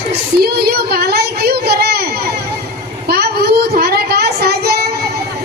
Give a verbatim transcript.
यो यो काला क्यों करे? काबू थारा का साजन